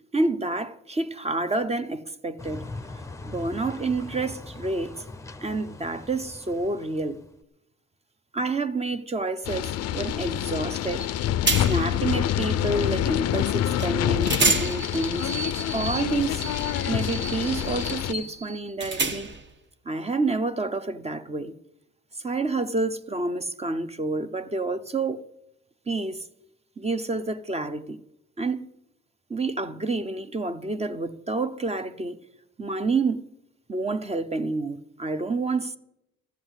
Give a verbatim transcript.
And that hit harder than expected. Burnout interest rates, and that is so real. I have made choices when exhausted, snapping at people like impulsive spending, eating things. All these, maybe these also saves money indirectly. I have never thought of it that way. Side hustles promise control, but they also peace gives us the clarity. And we agree, we need to agree that without clarity, money won't help anymore. I don't want